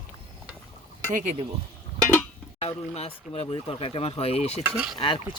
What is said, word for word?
ঢেকে দেবো। আর রুই মাছ কুমড়া বড়ি তরকারিটা আমার হয়ে এসেছে, আর কিছু